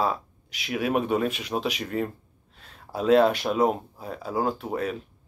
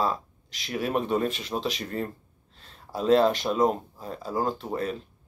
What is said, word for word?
השירים הגדולים של שנות ה-שבעים, עליה השלום, אלונה טוראל,